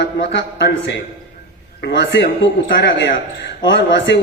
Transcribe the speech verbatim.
आत्मा का अंश है। वहां से हमको उतारा गया और वहां से